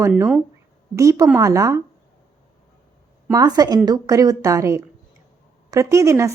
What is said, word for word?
ವನ್ನು ದೀಪಮಾಲಾ ಮಾಸ ಎಂದು ಕರೆಯುತ್ತಾರೆ. ಪ್ರತಿದಿನ